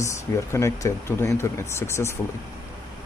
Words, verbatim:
We are connected to the internet successfully.